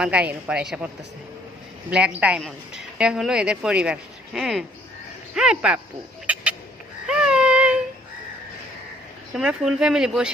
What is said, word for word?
আমার গায়ের উপর এসে পড়তেছে ব্ল্যাক ডায়মন্ড। এটা হলো এদের পরিবার। হ্যাঁ হাই পাপ্পু, হাই। তোমরা ফুল ফ্যামিলি বসে